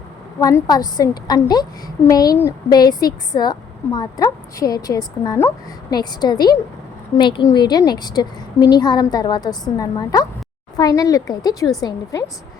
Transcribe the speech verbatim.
One percent అంటే main basics మాత్రం share చేసుకున్నాను. నెక్స్ట్ అది మేకింగ్ వీడియో నెక్స్ట్ మినీ హారం తర్వాత వస్తుందన్నమాట. ఫైనల్ లుక్ అయితే చూసేయండి ఫ్రెండ్స్.